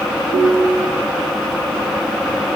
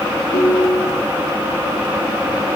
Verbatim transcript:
(no speech)